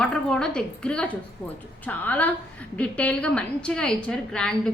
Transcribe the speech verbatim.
Water కూడా దగ్గరగా చూసుకోవచ్చు. చాలా డీటెయిల్గా మంచిగా ఇచ్చారు. గ్రాండ్